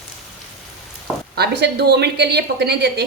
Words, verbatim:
अब इसे दो मिनट के लिए पकने देते